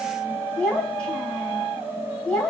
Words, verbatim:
Your turn. Your